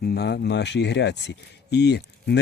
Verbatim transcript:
на нашій грядці. І не